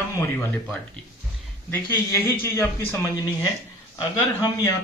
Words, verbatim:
मोरी वाले पार्ट की। देखिए यही चीज आपकी समझनी है। अगर हम यहाँ